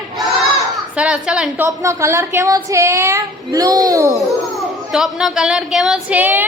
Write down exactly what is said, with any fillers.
સરસ. ચલો, ટોપનો કલર કેવો છે? બ્લુ. ટોપનો કલર કેવો છે?